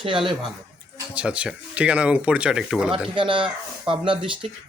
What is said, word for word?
খেয়ালে ভালো। আচ্ছা আচ্ছা, ঠিকানা এবং পরিচয়টা একটু বলে দেন। ঠিকানা পাবনা ডিস্ট্রিক্ট,